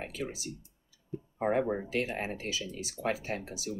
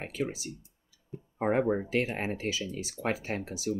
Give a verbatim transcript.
accuracy. However, data annotation is quite time-consuming.